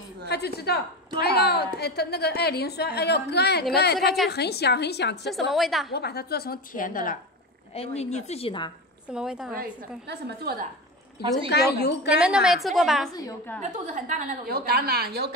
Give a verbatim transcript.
他就知道，哎呦，哎，他那个艾琳说，哎呦，哥哎，哥哎，他就很想很想吃。什么味道？我把它做成甜的了。哎，你你自己拿。什么味道啊？那什么做的？油干，油干。你们都没吃过吧？是油干。那肚子很大的那种。油橄榄，油橄。